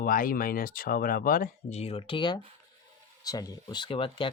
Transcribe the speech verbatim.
Y minus छः बराबर zero. ठीक है, चलिए उसके बाद क्या